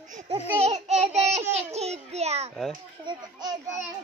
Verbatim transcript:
Det är det jag tycker.